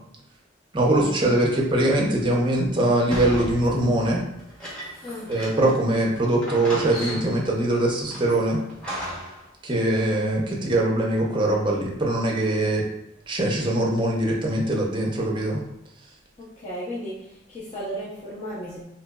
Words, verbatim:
No, quello succede perché praticamente ti aumenta il livello di un ormone, eh, però come prodotto, cioè ti aumenta l'idrotestosterone che, che ti crea problemi con quella roba lì, però non è che cioè, ci sono ormoni direttamente là dentro, capito? Ok, quindi chissà, dovrei informarmi se